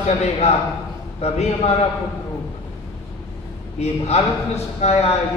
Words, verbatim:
चलेगा तभी हमारा पुत्र होगा। ये भारत ने सिखाया है।